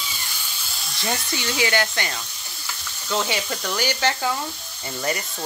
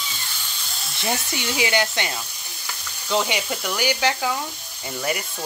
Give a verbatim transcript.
Just till you hear that sound. Go ahead, put the lid back on and let it swell.